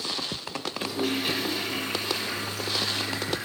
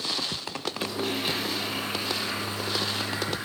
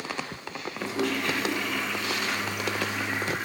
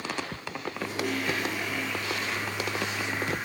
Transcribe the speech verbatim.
(no speech)